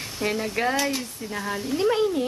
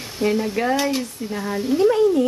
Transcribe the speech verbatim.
Yan na guys, sinahalo. Hindi mainit.